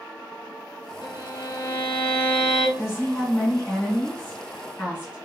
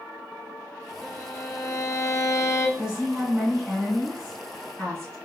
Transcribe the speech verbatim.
Does he have many enemies? Asked